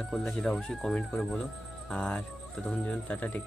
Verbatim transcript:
করলে সেটা অবশ্যই কমেন্ট করে বলো। আর ততক্ষণ জন্য টাটা, টেক।